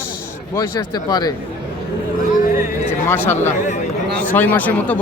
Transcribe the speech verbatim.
বয়স আসতে পারে। মাশাআল্লাহ ছয় মাসের মতো